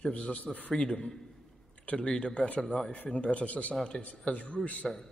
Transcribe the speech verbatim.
gives us the freedom to lead a better life in better societies, as Rousseau